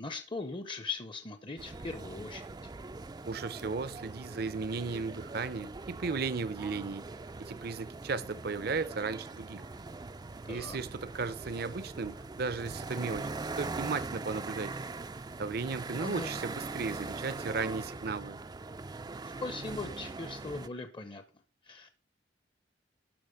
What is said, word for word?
На что лучше всего смотреть в первую очередь? Лучше всего следить за изменением дыхания и появлением выделений. Эти признаки часто появляются раньше других. И если что-то кажется необычным, даже если это мелочь, стоит внимательно понаблюдать. Со временем ты научишься быстрее замечать ранние сигналы. Спасибо, теперь стало более понятно.